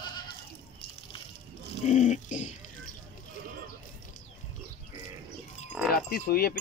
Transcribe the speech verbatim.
राती सोई है।